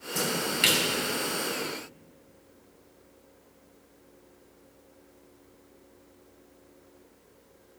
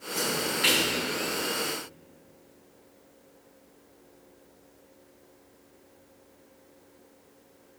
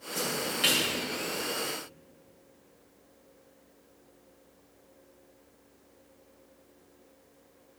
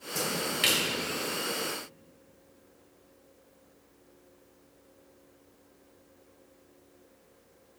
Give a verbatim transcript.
(no speech)